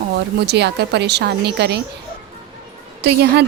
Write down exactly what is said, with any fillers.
और मुझे आकर परेशान नहीं करें। तो यहाँ